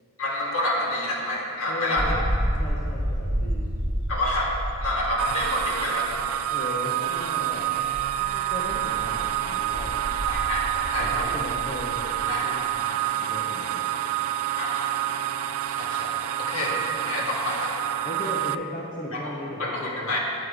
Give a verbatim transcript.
มันมันโปรดักต์มันดีนะหมายถึงณเวลานั้นใช่ใช่อืมแต่ว่านั่นแหละครับเด็กคนที่เป็นมันเออก็ไม่ถึงใช่ครับเออโอเคโอเคต่อไปครับโอเคโอเคครับสรุปว่า